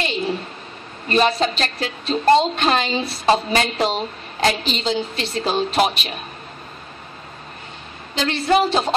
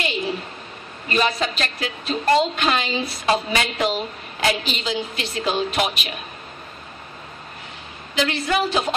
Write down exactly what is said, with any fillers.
You are subjected to all kinds of mental and even physical torture. The result of